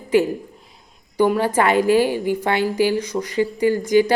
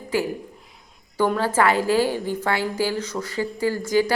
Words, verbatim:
তেল, তোমরা চাইলে রিফাইন তেল, সর্ষের তেল যেটা